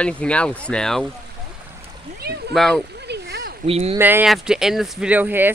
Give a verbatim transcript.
anything else now, well, we may have to end this video here.